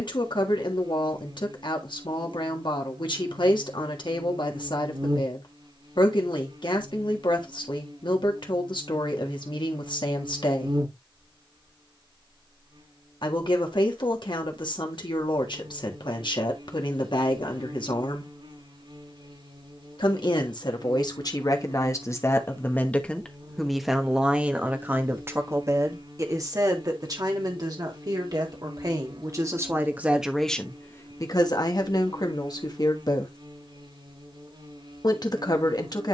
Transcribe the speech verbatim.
to a cupboard in the wall and took out a small brown bottle, which he placed on a table by the side of the bed. Brokenly, gaspingly, breathlessly, Milburgh told the story of his meeting with Sam Stay. "I will give a faithful account of the sum to your lordship," said Planchet, putting the bag under his arm. "Come in," said a voice which he recognized as that of the mendicant, whom he found lying on a kind of truckle bed. It is said that the Chinaman does not fear death or pain, which is a slight exaggeration, because I have known criminals who feared both. Went to the cupboard and took